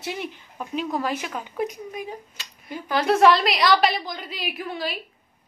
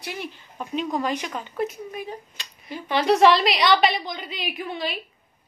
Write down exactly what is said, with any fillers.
नहीं अपनी कमाई से काट कुछ मंगाई था। हाँ तो साल में आप पहले बोल रहे थे ये क्यों मंगाई?